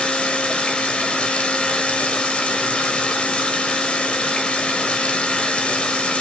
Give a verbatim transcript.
(no speech)